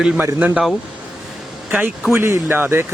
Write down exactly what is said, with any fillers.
മരുന്നുണ്ടാവും. കൈക്കൂലിയില്ലാതെ